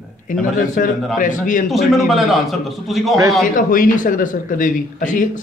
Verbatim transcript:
ਇਹਨਾਂ ਦਾ sir press ਵੀ ਤੁਸੀਂ ਮੈਨੂੰ ਪਹਿਲਾਂ ਆਨਸਰ ਦੱਸੋ, ਤੁਸੀਂ ਕਹੋ ਹਾਂ ਇਹ ਤਾਂ ਹੋ ਹੀ ਨਹੀਂ ਸਕਦਾ ਸਰ ਕਦੇ ਵੀ। ਅਸੀਂ